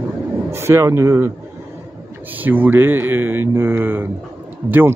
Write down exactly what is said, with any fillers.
faire une, si vous voulez, une déontologie.